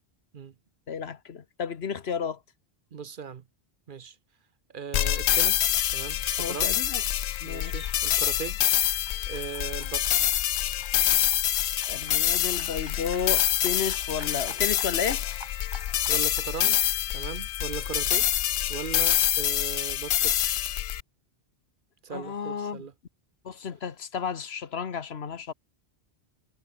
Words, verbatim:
مم. ده يلعب كده. طب اديني اختيارات. بص يا عم، ماشي. آه التنس، تمام. هو الشطرنج، تقريبا. ماشي. ماشي. الكاراتيه، آه الباسكت. الرياضة البيضاء. تنس ولا تنس ولا ايه؟ ولا شطرنج، تمام، ولا كاراتيه، ولا آه باسكت. سلة، كرة اه. السلة. بص انت هتستبعد الشطرنج عشان ملهاش.